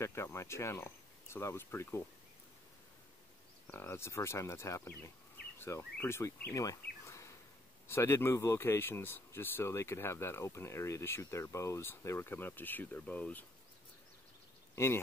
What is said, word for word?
checked out my channel. So that was pretty cool. Uh, that's the first time that's happened to me. So, pretty sweet. Anyway, so I did move locations just so they could have that open area to shoot their bows. They were coming up to shoot their bows. Anyhow.